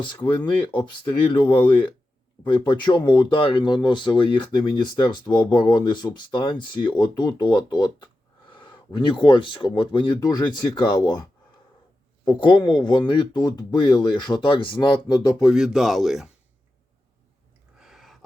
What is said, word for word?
Москвини обстрілювали, по чому удари наносило їхнє Міністерство оборони субстанції, отут, от-от, в Нікольському. От мені дуже цікаво, по кому вони тут били, що так знатно доповідали.